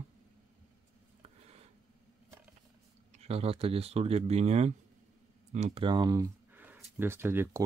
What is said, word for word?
Și arată destul de bine. Nu prea am de astea de